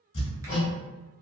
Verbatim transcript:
(no speech)